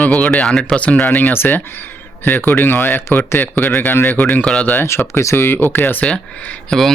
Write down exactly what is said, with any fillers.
পকেটে hundred percent running আছে, recording হয়, এক পকেট থেকে এক পকেটের গান রেকর্ডিং করা যায়, সব কিছুই ওকে আছে এবং